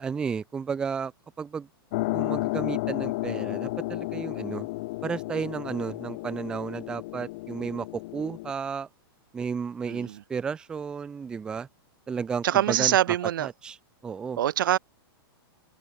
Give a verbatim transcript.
Ano, eh, kumbaga kapag mag kung maggagamitan ng pera dapat talaga yung ano, parehas tayo ng ano, ng pananaw na dapat yung may makukuha, may may Mm. inspirasyon, 'di ba? Talagang Tsaka kumbaga masasabi mo na nakaka-touch, oo. oo, tsaka